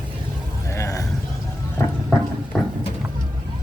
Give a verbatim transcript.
Ayan.